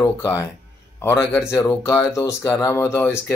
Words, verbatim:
रोका है, और अगर से रोका है तो उसका नाम बताओ। इसके